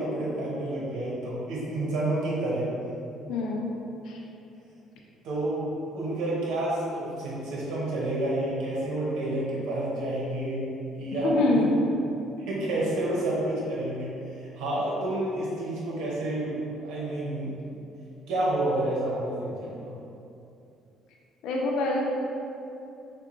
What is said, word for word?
मुझे पहनने लग गए तो इस इंसानों की तरह। हुँ। तो उनका क्या सि सिस्टम चलेगा या कैसे वो टेलर के पास जाएँगे या कैसे वो सब कुछ करेंगे? हाँ, तुम इस चीज़ को कैसे आई मीन क्या हो अगर ऐसा हो फ्यूचर में? देखो पहले